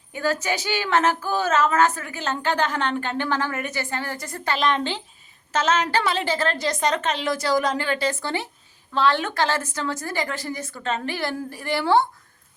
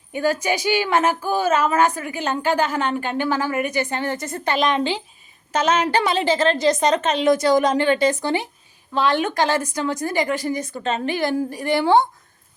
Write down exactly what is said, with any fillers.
ఇది వచ్చేసి మనకు రావణాసుడికి లంకా దహనానికి అండి మనం రెడీ చేసాము. ఇది వచ్చేసి తల అండి. తల అంటే మళ్ళీ డెకరేట్ చేస్తారు, కళ్ళు చెవులు అన్నీ పెట్టేసుకొని వాళ్ళు కలర్ ఇష్టం వచ్చింది డెకరేషన్ చేసుకుంటారు అండి. ఇదేమో